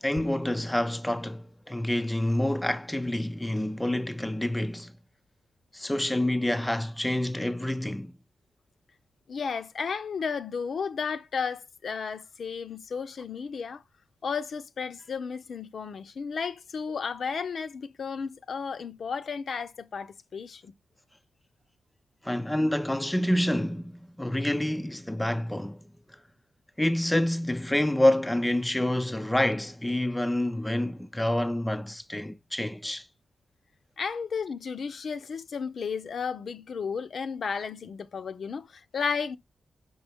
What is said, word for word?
Young voters have started engaging more actively in political debates. Social media has changed everything. Yes, and uh, though that uh, s- uh, same social media also spreads the misinformation, like so awareness becomes uh, important as the participation. And, and the constitution really is the backbone. It sets the framework and ensures rights even when governments ta- change. And the judicial system plays a big role in balancing the power, you know, like